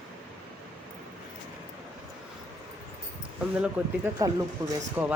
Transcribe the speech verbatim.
అందులో కొద్దిగా కల్లుప్పు వేసుకోవాలి.